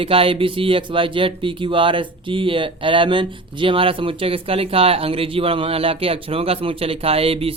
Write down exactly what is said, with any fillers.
लिखा है A B C x Y Z P Q R S T L M N. ये हमारा समुच्चय किसका लिखा है? अंग्रेजी वर्णमाला के अक्षरों का समुच्चय लिखा है ए बी